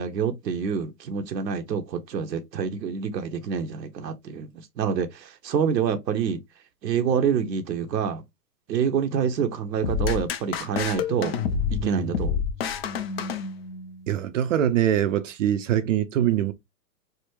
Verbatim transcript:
あげようっていう気持ちがないと、こっちは絶対理解できないんじゃないかなっていうんです。なので、そういう意味ではやっぱり、英語アレルギーというか、英語に対する考え方をやっぱり変えないといけないんだと思う。いや、だからね、私、最近、富に